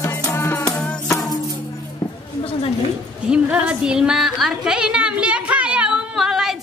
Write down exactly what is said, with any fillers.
तिम्रो दिलमा अर्कै नामले खायौ मलाई